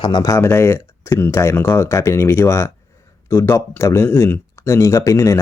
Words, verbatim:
ทำตามภาพไม่ได้ถึงใจมันก็กลายเป็นอนิเมะที่ว่าดูดรอปกับเรื่องอื่นเรื่องนี้ก็เป็นหนึ่งใน